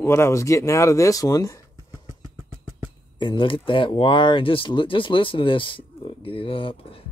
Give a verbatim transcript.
what I was getting out of this one. And look at that wire, and just just listen to this. Get it up.